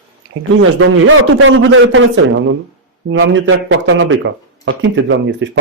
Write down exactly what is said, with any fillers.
Gliniarz do mnie, ja tu panu wydaję polecenia. No, dla mnie to jak płachta na byka. A kim ty dla mnie jesteś?